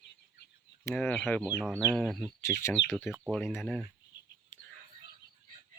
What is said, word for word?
nữa hơi một nọ nữa chỉ chẳng tụt tuyệt qua lên nữa